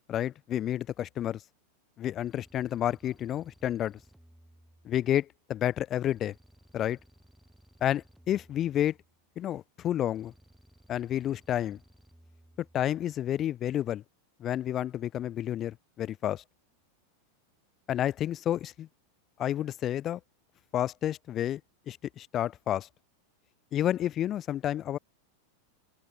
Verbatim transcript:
right? We meet the customers, we understand the market, you know, standards, we get the better every day, right? And if we wait, you know, too long, and we lose time. So time is very valuable when we want to become a billionaire very fast. And I think so is- I would say the fastest way is to start fast, even if you know sometimes our